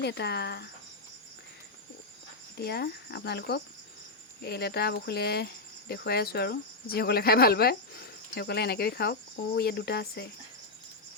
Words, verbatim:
এটা এতিয়া আপোনালোকক এই লেটা বখুলে দেখুৱাই আছোঁ আৰু যিসকলে খাই ভাল পায় সেইসকলে এনেকৈ খাওক। অ' ইয়াত দুটা আছে।